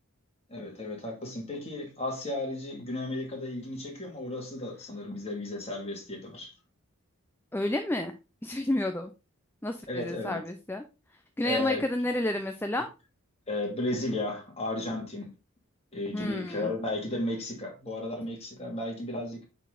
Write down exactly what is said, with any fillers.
Evet, evet, haklısın. Peki Asya harici Güney Amerika'da ilgini çekiyor mu? Orası da sanırım bize vize serbestiyeti var. Öyle mi? Hiç bilmiyordum. Nasıl Evet, bir evet. serbest ya? Güney Ee, Amerika'da nereleri mesela? e, Brezilya, Arjantin e, gibi ülkeler. Hmm. Belki de Meksika. Bu aralar Meksika belki birazcık